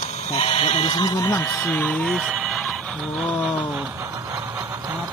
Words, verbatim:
Lihat dari sini teman-teman sih. Wow.